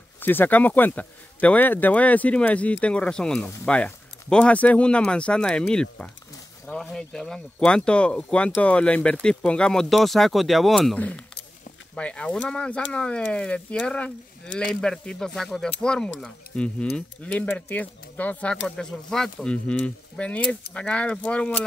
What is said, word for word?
Si sacamos cuenta, te voy a, te voy a decir y me decís si tengo razón o no. Vaya, vos haces una manzana de milpa. ¿Cuánto, cuánto le invertís? Pongamos dos sacos de abono. Vaya, a una manzana de, de tierra le invertís dos sacos de fórmula. Uh-huh. Le invertís dos sacos de sulfato. Uh-huh. Venís, pagás el fórmula.